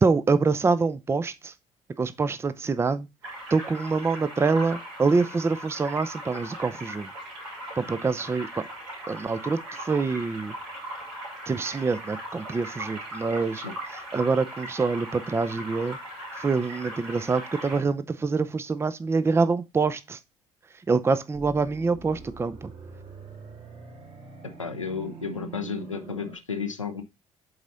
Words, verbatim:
Estou abraçado a um poste, aqueles postes de eletricidade. Estou com uma mão na trela, ali a fazer a função máxima, pá, mas o carro fugiu. Pá, por acaso foi, pá, na altura foi... Teve-se medo, né? Como podia fugir. Mas agora começou a olhar para trás e ver. Foi um momento engraçado porque eu estava realmente a fazer a força máxima e agarrado a um poste. Ele quase que me levava a mim e ao poste do campo. Epá, eu, eu por acaso eu acabei por ter isso algum,